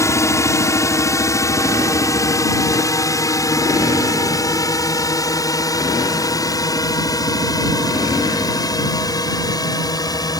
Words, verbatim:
(no speech)